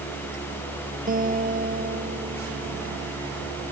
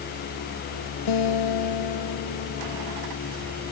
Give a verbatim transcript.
(no speech)